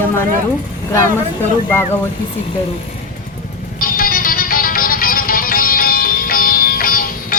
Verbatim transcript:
ಯಜಮಾನರು ಗ್ರಾಮಸ್ಥರು ಭಾಗವಹಿಸಿದ್ದರು.